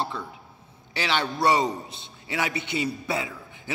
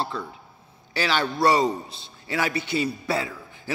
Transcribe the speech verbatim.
conquered, and I rose, and I became better.